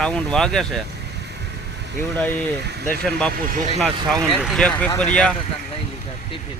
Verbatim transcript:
sound વાગે છે એવડા એ દર્શન બાપુ સુખનાથ સાઉન્ડ ચેક પેપરિયા